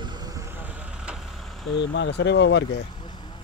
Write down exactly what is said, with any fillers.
ए मागं सर बाबा बारके आहे.